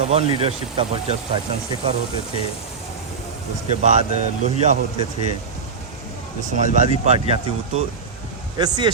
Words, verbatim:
सवन leadership का वर्चस्व था। चंद्रशेखर होते थे, उसके बाद लोहिया होते थे, जो समाजवादी पार्टियां थी वो तो एस सी